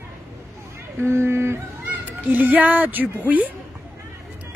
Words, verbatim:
Hum, il y a du bruit.